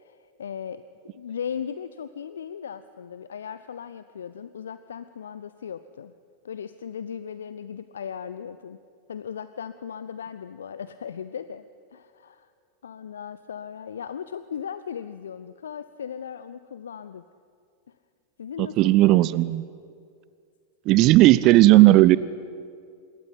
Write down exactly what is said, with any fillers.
Ee, rengi de çok iyi değildi aslında. Bir ayar falan yapıyordun. Uzaktan kumandası yoktu. Böyle üstünde düğmelerini gidip ayarlıyordun. Tabii uzaktan kumanda bendim bu arada evde de. Ondan sonra ya ama çok güzel televizyondu. Kaç seneler onu kullandık. Sizin nasıl? Hatırlıyorum o zaman. E bizim de ilk televizyonlar öyle.